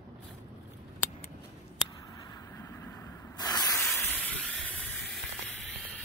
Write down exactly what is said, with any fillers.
(no speech)